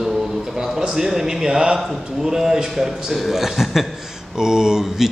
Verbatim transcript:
do, do Campeonato Brasileiro, M M A, cultura, espero que vocês gostem. O